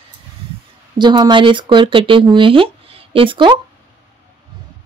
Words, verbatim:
जो हमारे स्क्वायर कटे हुए हैं इसको